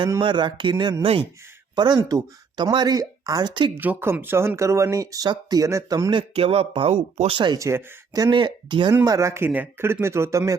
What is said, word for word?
ધ્યાનમાં રાખીને નહીં, પરંતુ તમારી આર્થિક જોખમ સહન કરવાની શક્તિ અને તમને કેવા ભાવ પોસાય છે તેને ધ્યાનમાં રાખીને ખેડૂત મિત્રો તમે